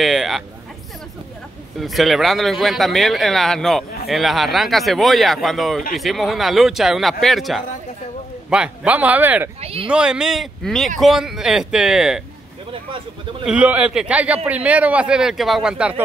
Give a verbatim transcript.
Eh, a, celebrando los cincuenta mil en las no, en las arranca cebolla cuando hicimos una lucha, una percha. Va, vamos a ver, Noemí mi, con este lo, el que caiga primero va a ser el que va a aguantar todo.